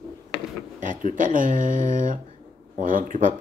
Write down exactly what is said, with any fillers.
À tout à l'heure. On attend que papa